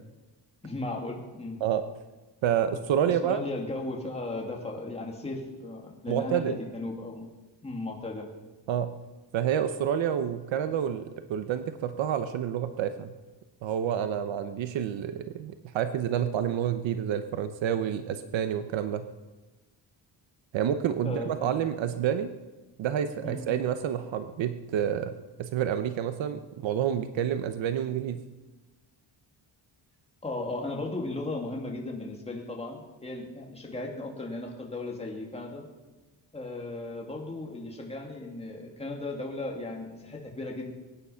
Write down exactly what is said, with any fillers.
معقول. مم. اه. فاستراليا بقى استراليا الجو فيها دفا يعني صيف آه، لأنها ناحية معتدل. الجنوب أو مم، معتدل. اه. فهي استراليا وكندا والبلدان دي اخترتها علشان اللغه بتاعتها. هو انا ما عنديش ال- الحافز ان انا اتعلم لغه جديده زي الفرنساوي الاسباني والكلام ده. يعني ممكن قدام آه، اتعلم اسباني. ده هيس- هيساعدني مم. مثلا لو حبيت آه، اسافر امريكا مثلا، معظمهم بيتكلم اسباني وانجليزي. اه اه انا برضو اللغه مهمه جدا بالنسبه لي طبعا، هي اللي يعني شجعتني اكتر ان انا اختار دوله زي كندا. آه برضو اللي شجعني ان كندا دوله يعني مساحتها كبيره جدا.